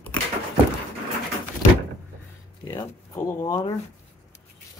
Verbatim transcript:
Yep, full of water.